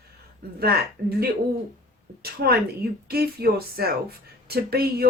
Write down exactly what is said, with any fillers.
that little time that you give yourself to be